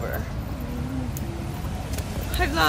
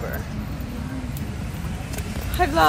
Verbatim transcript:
I love